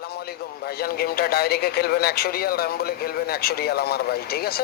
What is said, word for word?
আসসালামু আলাইকুম ভাইজান, গেমটা ডাইরেক্টে খেলবেন একশো রিয়াল, র্যাম বলে খেলবেন একশো রিয়াল আমার ভাই, ঠিক আছে।